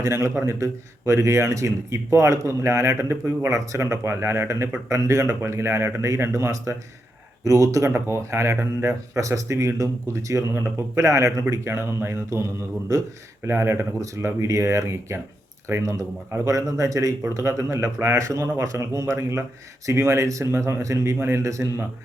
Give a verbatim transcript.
ദിനങ്ങൾ പറഞ്ഞിട്ട് വരികയാണ് ചെയ്യുന്നത്. ഇപ്പോൾ ആളിപ്പോൾ ലാലേട്ടൻ്റെ ഇപ്പോൾ വളർച്ച കണ്ടപ്പോൾ, ലാലേട്ടൻ്റെ ഇപ്പോൾ ട്രെൻഡ് കണ്ടപ്പോൾ, അല്ലെങ്കിൽ ലാലേട്ടൻ്റെ ഈ രണ്ട് മാസത്തെ ഗ്രോത്ത് കണ്ടപ്പോൾ, ലാലേട്ടൻ്റെ പ്രശസ്തി വീണ്ടും കുതിച്ചുയർന്ന് കണ്ടപ്പോൾ ഇപ്പോൾ ലാലേട്ടനെ പിടിക്കുകയാണ് നന്നായി എന്ന് തോന്നുന്നത് കൊണ്ട് ലാലേട്ടനെ കുറിച്ചുള്ള വീഡിയോ ഇറങ്ങിയിരിക്കുകയാണ് ക്രൈം നന്ദകുമാർ. ആൾ പറയുന്നത് എന്താ വെച്ചാൽ ഇപ്പോഴത്തെ കാലത്തൊന്നുമല്ല, ഫ്ലാഷ് എന്ന് പറഞ്ഞാൽ വർഷങ്ങൾക്ക് മുമ്പ് ഇറങ്ങിയുള്ള സിബി മലയിൽ സിനിമ സിനിമ മലയിലെ സിനിമ